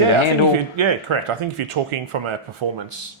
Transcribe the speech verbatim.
Yeah, I think if you, yeah, correct. I think if you're talking from a performance